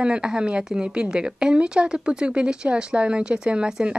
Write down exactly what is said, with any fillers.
əhamiyətini bildirib. Elmi katib bu cür biliş yarışlarının keçirilməsinin